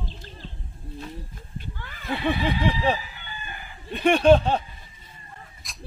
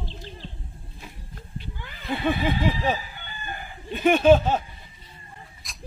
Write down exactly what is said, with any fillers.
Ha ha ha ha!